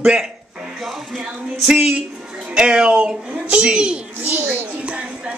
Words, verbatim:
Bet. T L G.